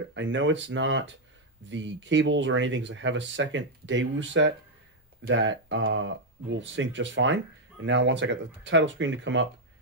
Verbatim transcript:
I know it's not the cables or anything because I have a second Daewoo set that uh, will sync just fine. And now once I got the title screen to come up,